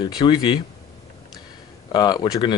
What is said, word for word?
Q E V, uh, what you're going